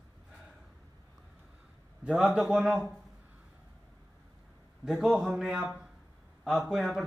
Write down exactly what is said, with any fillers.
जवाब दो कौन हो। देखो हमने आप आपको यहाँ पर